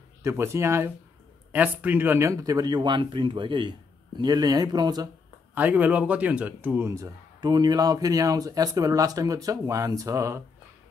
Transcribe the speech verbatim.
त्यो पछि यहाँ आयो एस प्रिन्ट गर्ने हो नि त त्यही भएर यो वान प्रिन्ट भयो क्या अनि यसले यहीँ पुऱ्याउँछ आईको भ्यालु अब कति हुन्छ टू हुन्छ टू हुने बेलामा फेरि यहाँ आउँछ एसको भ्यालु लास्ट टाइम कति छ वान छ